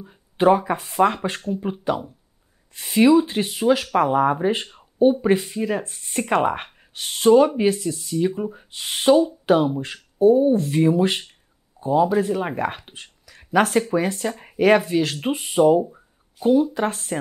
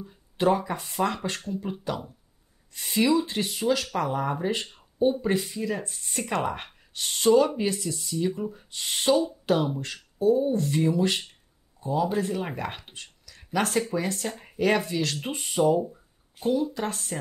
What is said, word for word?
troca farpas com Plutão. Filtre suas palavras ou prefira se calar. Sob esse ciclo, soltamos ou ouvimos cobras e lagartos. Na sequência, é a vez do Sol contracenando